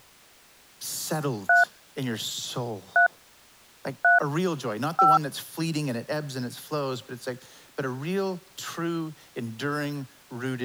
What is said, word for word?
settled in your soul. Like a real joy, not the one that's fleeting and it ebbs and it flows, but it's like, but a real, true, enduring, rooted